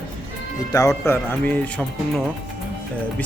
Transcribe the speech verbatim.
এই টাওয়ারটার আমি সম্পূর্ণ